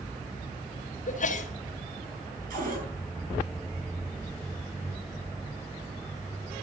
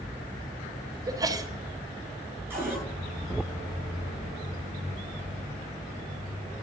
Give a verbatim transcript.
(no speech)